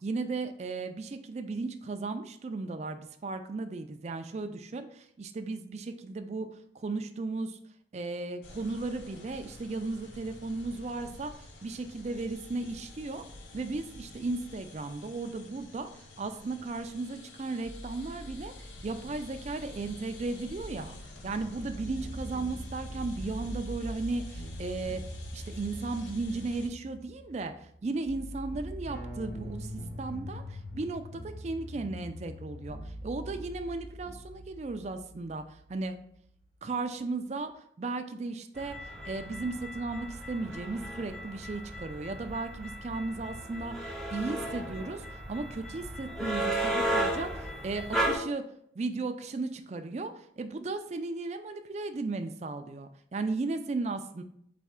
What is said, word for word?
yine de e, bir şekilde bilinç kazanmış durumdalar. Biz farkında değiliz. Yani şöyle düşün, işte biz bir şekilde bu konuştuğumuz e, konuları bile, işte yanımızda telefonumuz varsa bir şekilde verisine işliyor ve biz işte Instagram'da, orada burada aslında karşımıza çıkan reklamlar bile yapay zeka ile entegre ediliyor ya. Yani burada bilinç kazanması derken bir anda böyle hani e, işte insan bilincine erişiyor değil de yine insanların yaptığı bu sistemden bir noktada kendi kendine entegre oluyor. E, o da yine manipülasyona geliyoruz aslında. Hani karşımıza belki de işte e, bizim satın almak istemeyeceğimiz sürekli bir şey çıkarıyor. Ya da belki biz kendimizi aslında iyi hissediyoruz ama kötü hissettiğimizi sebep olacak e, akışı, video akışını çıkarıyor. E bu da senin yine manipüle edilmeni sağlıyor. Yani yine senin aslında